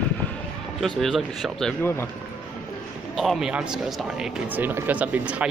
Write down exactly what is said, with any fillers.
Just feels like there's shops everywhere, man. Oh, my ham's gonna start aching soon because I've been tight.